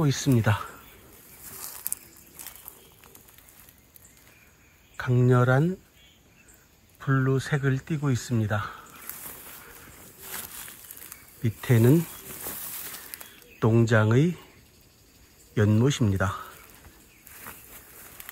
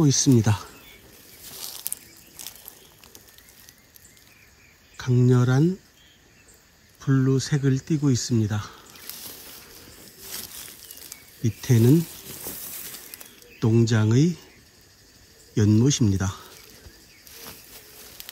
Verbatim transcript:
있습니다. 강렬한 블루색을 띠고 있습니다. 밑에는 농장의 연못입니다.